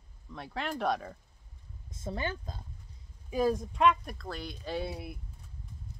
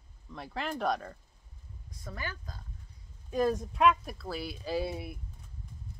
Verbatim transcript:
my granddaughter, Samantha, is practically a